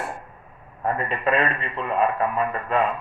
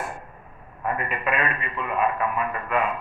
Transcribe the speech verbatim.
and deprived people are come under the